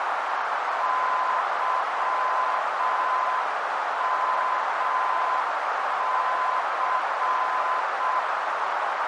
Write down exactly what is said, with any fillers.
(no speech)